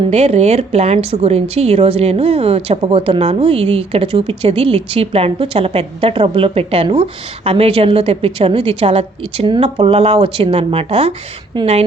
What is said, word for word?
ఉండే rare plants గురించి ఈరోజు నేను చెప్పబోతున్నాను. ఇది ఇక్కడ చూపించేది లిచ్చీ ప్లాంట్. చాలా పెద్ద ట్రబుల్లో పెట్టాను, అమెజాన్లో తెప్పించాను. ఇది చాలా చిన్న పుల్లలా వచ్చిందనమాట.